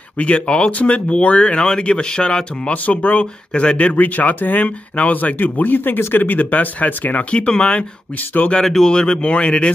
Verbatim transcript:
We get Ultimate Warrior, and I want to give a shout out to Muscle Bro because I did reach out to him, and I was like, dude, what do you think is going to be the best head scan? Now, keep in mind, we still got to do a little bit more, and it is